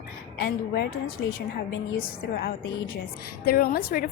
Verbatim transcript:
and where translation have been used throughout the ages. The Romans were the